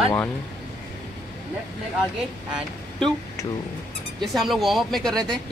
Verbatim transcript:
One. Left leg आगे and two. Two. जैसे हम लोग वार्म अप में कर रहे थे